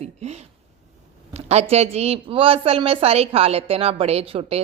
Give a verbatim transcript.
अच्छा जी, वो असल में सारे खा लेते हैं ना, बड़े छोटे